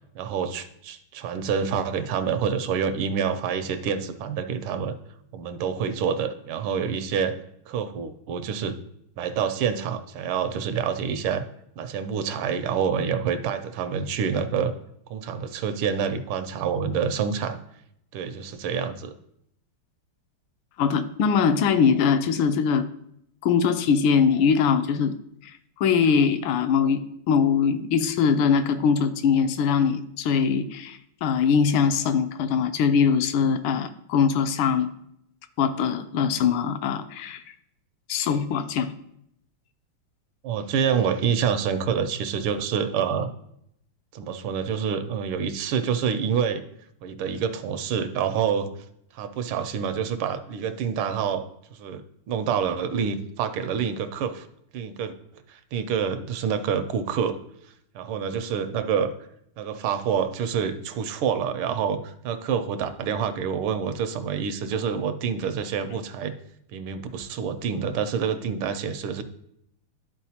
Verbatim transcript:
然后传传真发给他们，或者说用 email 发一些电子版的给他们，我们都会做的。然后有一些客户，我就是来到现场，想要就是了解一下哪些木材，然后我们也会带着他们去那个工厂的车间那里观察我们的生产。对，就是这样子。好的，那么在你的就是这个工作期间，你遇到就是会呃某一某一次的那个工作经验是让你最呃印象深刻的吗？就例如是呃工作上获得了什么呃收获这样？哦，最让我印象深刻的其实就是呃，怎么说呢？就是呃，有一次就是因为我的一个同事，然后他不小心嘛，就是把一个订单号就是弄到了另发给了另一个客服，另一个另一个就是那个顾客，然后呢，就是那个那个发货就是出错了，然后那个客服打电话给我问我这什么意思，就是我订的这些木材明明不是我订的，但是这个订单显示的是